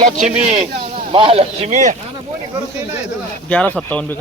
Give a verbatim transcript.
लक्ष्मी महालक्ष्मी ग्यारह सत्तावन